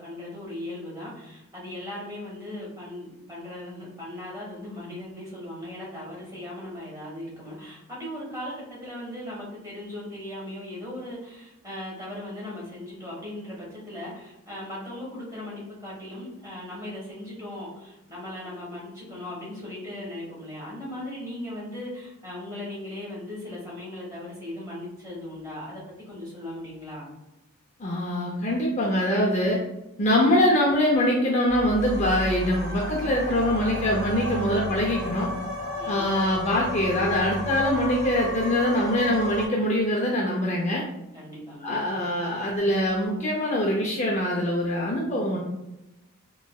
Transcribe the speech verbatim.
பண்ணுறது ஒரு இயல்பு தான். அது எல்லாருமே வந்து பண் பண்ணுறது பண்ணாதான் அது வந்து மனிதனே சொல்லுவாங்க. ஏன்னா தவறு செய்யாமல் நம்ம ஏதாவது இருக்க மாட்டோம். அப்படி ஒரு காலகட்டத்தில் வந்து நமக்கு தெரிஞ்சோ தெரியாமையோ ஏதோ ஒரு தவறு வந்து நம்ம செஞ்சுட்டோம் அப்படின்ற பட்சத்தில் மற்றவங்க கொடுக்குற மன்னிப்பு காட்டிலும் நம்ம இதை செஞ்சுட்டோம், நம்மளை நம்ம மன்னிச்சுக்கணும் அப்படின்னு சொல்லிட்டு நினைப்போம் இல்லையா? அந்த மாதிரி நீங்கள் வந்து உங்களை நீங்களே வந்து சில சமயங்களை தவறு செய்து மன்னிச்சது உண்டா? அதை பற்றி கொஞ்சம் சொல்ல முடியுங்களா? ஆ கண்டிப்பாங்க. அதாவது நம்மள நம்மளே மன்னிக்கணும்னா வந்து ப நம்ம பக்கத்துல இருக்கிறவங்க மன்னிக்க மன்னிக்க முதல்ல பழகிக்கணும். ஆ பாக்கி அதாவது அடுத்த ஆள மன்னிக்க தெரிஞ்சா தான் நம்மளே நம்ம மன்னிக்க முடியுங்கிறத நான் நம்புறேங்க. கண்டிப்பாங்க. ஆ அதுல முக்கியமான ஒரு விஷயம் நான் அதுல ஒரு அனுபவம்